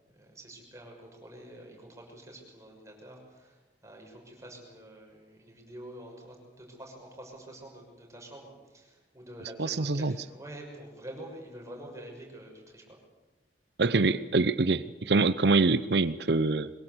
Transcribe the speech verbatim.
c'est super contrôlé, il contrôle tout ce qu'il y a sur ton ordinateur. Euh, il faut que tu fasses une, une vidéo en, trois, de trois cents, en trois cent soixante de, de ta chambre. Ou de trois cent soixante. Ouais, pour vraiment, ils veulent vraiment vérifier que tu ne triches pas. Ok, mais ok. Et comment, comment, il, comment il peut...